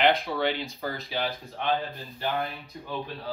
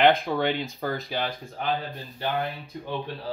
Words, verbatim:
Astral Radiance first, guys, because I have been dying to open up